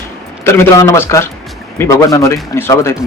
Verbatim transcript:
तर मित्रांनो नमस्कार, मी भगवान नानोरे आणि स्वागत आहे